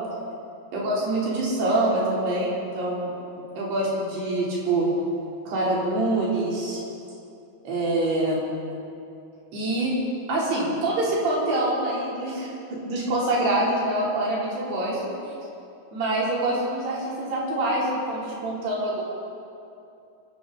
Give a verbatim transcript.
Eu gosto muito de samba também, então eu gosto de, tipo, Clara Nunes, eh, e, assim, todo esse panteão aí dos dos consagrados, né, eu claramente eu gosto, mas eu gosto dos artistas atuais que estão despontando ago